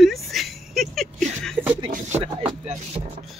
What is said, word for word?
Sitting inside that.